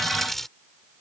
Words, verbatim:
(no speech)